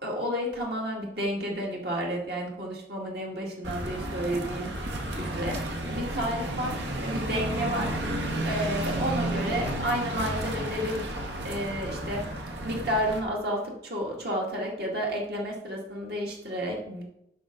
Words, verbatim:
Eee, olayı tamamen bir dengeden ibaret. Yani konuşmamın en başından beri söylediğim üzere bir tarif var, bir denge var. Eee, ona göre aynı malzemeleri, eee, işte, miktarını azaltıp ço çoğaltarak ya da ekleme sırasını değiştirerek